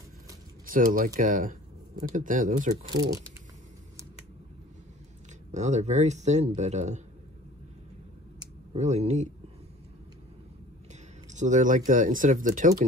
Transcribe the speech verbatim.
So like, uh, look at that. Those are cool. Well, they're very thin, but uh, really neat. So they're like the, instead of the token